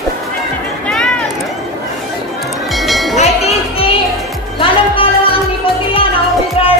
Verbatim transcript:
I think the Lalong Kalawang ni Potiya na officer